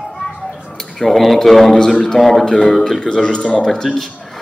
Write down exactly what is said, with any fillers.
Puis on remonte en deuxième mi-temps avec quelques ajustements tactiques.